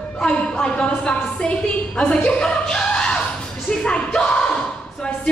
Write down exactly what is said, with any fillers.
I, I got us back to safety. I was like, you're gonna kill us! She's like, go! So I